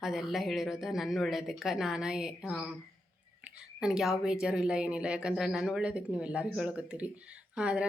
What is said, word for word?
ಅದೆಲ್ಲ ಹೇಳಿರೋದು ನನ್ನ ಒಳ್ಳೇದಕ್ಕೆ. ನಾನು ನನಗೆ ಯಾವ ಬೇಜಾರು ಇಲ್ಲ ಏನಿಲ್ಲ, ಯಾಕಂದ್ರೆ ನನ್ನ ಒಳ್ಳೇದಕ್ಕೆ ನೀವೆಲ್ಲರೂ ಹೇಳಕತ್ತೀರಿ. ಆದ್ರೆ